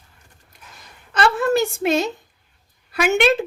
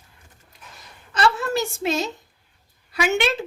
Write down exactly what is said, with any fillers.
अब हम इसमें हंड्रेड